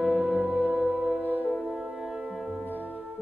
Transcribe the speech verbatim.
(no speech)